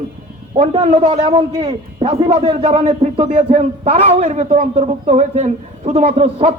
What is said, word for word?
অন্যান্য দল এমনকি ফ্যাসিবাদের যারা নেতৃত্ব দিয়েছেন তারাও এর ভেতর অন্তর্ভুক্ত হয়েছেন। শুধুমাত্র